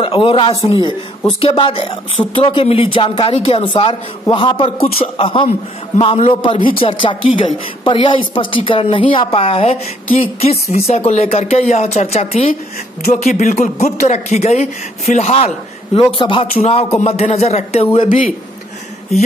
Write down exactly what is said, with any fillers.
हो रहा है, सुनिए। उसके बाद सूत्रों के मिली जानकारी के अनुसार वहां पर कुछ अहम मामलों पर भी चर्चा की गई, पर यह स्पष्टीकरण नहीं आ पाया है कि किस विषय को लेकर के यह चर्चा थी, जो कि बिल्कुल गुप्त रखी गई। फिलहाल लोकसभा चुनाव को मद्देनजर रखते हुए भी